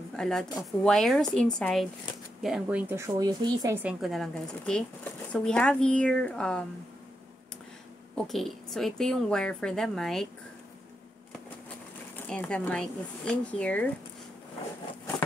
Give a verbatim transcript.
a lot of wires inside that I'm going to show you. So, isa-isayin ko na lang guys, okay? So, we have here, um, okay, so ito yung wire for the mic. And the mic is in here.